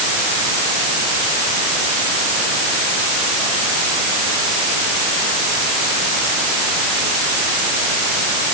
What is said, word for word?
(no speech)